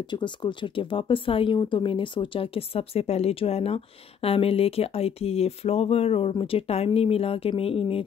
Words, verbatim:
बच्चों को स्कूल छोड़ के वापस आई हूँ तो मैंने सोचा कि सबसे पहले जो है ना मैं लेके आई थी ये फ्लावर, और मुझे टाइम नहीं मिला कि मैं इन्हें